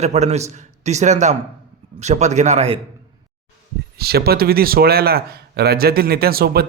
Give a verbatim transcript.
फडणवीस तिसऱ्यांदा शपथ घेणार आहेत. शपथविधी सोहळ्याला राज्यातील नेत्यांसोबत